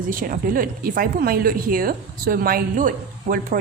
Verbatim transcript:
position of the load. If I put my load here, so my load will produce